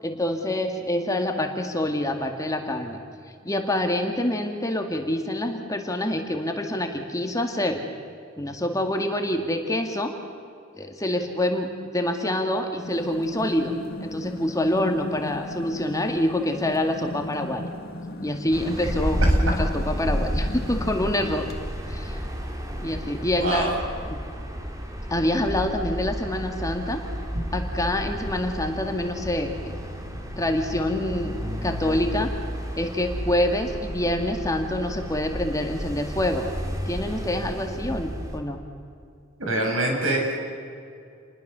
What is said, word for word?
Entonces, esa es la parte sólida, parte de la carne. Y aparentemente lo que dicen las personas es que una persona que quiso hacer una sopa boriborí de queso, se le fue demasiado y se le fue muy sólido. Entonces puso al horno para solucionar y dijo que esa era la sopa paraguaya. Y así empezó nuestra sopa paraguaya, con un error. Y así. Y la... Habías hablado también de la Semana Santa. Acá en Semana Santa también, no sé, tradición católica es que jueves y viernes santo no se puede prender, encender fuego. ¿Tienen ustedes algo así o, o no? Realmente